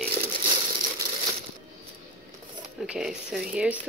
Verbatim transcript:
Okay, so here's the